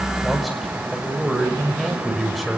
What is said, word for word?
Once again, have a word and help with you, sir.